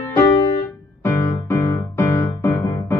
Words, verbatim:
(no speech)